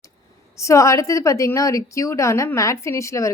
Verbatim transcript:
so அடுத்தது பார்த்தீங்கன்னா, ஒரு கியூட்டான மேட் ஃபினிஷ்ல வர